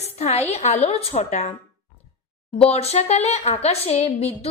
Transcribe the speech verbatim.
স্থায়ী আলোর ছটা। বর্ষাকালে আকাশে বিদ্যুৎ